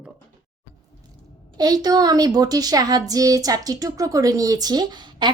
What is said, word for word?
এই তো আমি বটির সাহায্যে চারটি টুকরো করে নিয়েছি।